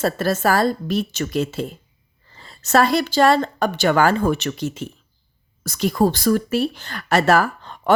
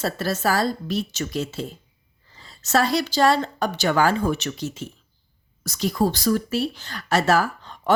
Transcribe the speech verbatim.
सत्रह साल बीत चुके थे। साहिब जान अब जवान हो चुकी थी। उसकी खूबसूरती, अदा